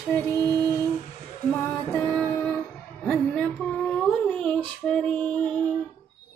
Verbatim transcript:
Mata Annapurneshwari.